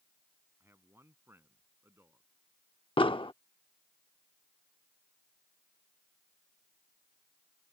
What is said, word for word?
I have one friend, a dog.